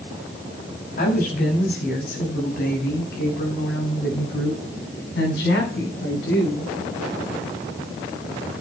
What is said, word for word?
I wish Ben was here, said little Davy, capering around the Whitney group. And Jackie, I do.